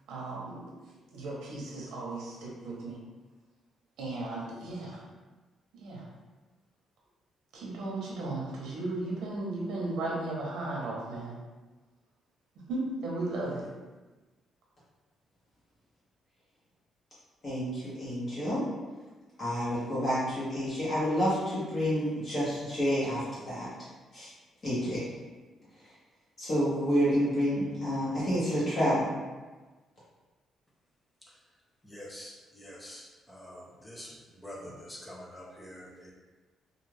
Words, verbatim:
Um, your pieces always stick with me. And yeah, yeah. Keep doing what you're doing, cause you you've been you've been writing your behind off, man. And we love it. Thank you, Angel. I will go back to A J. I would love to bring Just Jay after that. A J. So we're going to bring, uh, I think it's Latrell. Yes, yes. Uh, this brother that's coming up here, it,